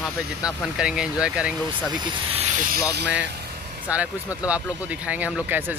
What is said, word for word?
वहाँ पे जितना फन करेंगे, एंजॉय करेंगे, उस सभी की इस ब्लॉग में सारा कुछ मतलब आप लोग को दिखाएंगे हम लोग कैसे